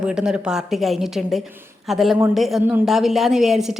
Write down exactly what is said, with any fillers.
വീട്ടിൽ നിന്നൊരു പാർട്ടി കഴിഞ്ഞിട്ടുണ്ട്, അതെല്ലാം കൊണ്ട് ഒന്നും ഉണ്ടാവില്ല എന്ന് വിചാരിച്ചിട്ട്